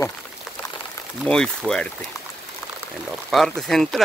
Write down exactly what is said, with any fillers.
muy fuerte. En la parte central